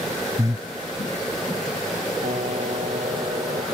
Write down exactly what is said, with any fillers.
(no speech)